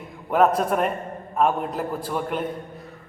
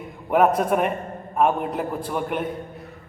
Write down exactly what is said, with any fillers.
ഒരച്ഛനെ ആ വീട്ടിലെ കൊച്ചുമക്കൾ